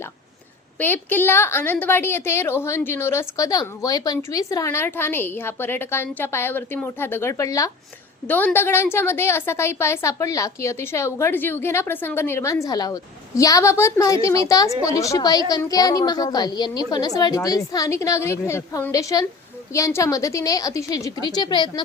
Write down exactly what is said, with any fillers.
Pep किल्ला आनंदवाडी येथे रोहन जिनोरस कदम वय पंचवीस राहणार ठाणे ह्या पर्यटकांच्या पायावरती मोठा दगड पडला। दोन दगडांच्या मध्ये असा काही पाय सापडला की अतिशय अवघड जीवघेणा प्रसंग निर्माण झाला होता। याबाबत माहिती मिळताच पोलीस शिपाई कनके आणि महाकाल यांनी फणसवाडीतील स्थानिक नागरिक हेल्थ फाउंडेशन यांच्या मदतीने अतिशय जिकिरीचे प्रयत्न